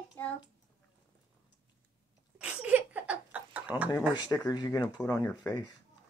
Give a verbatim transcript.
No. How many more stickers are you going to put on your face?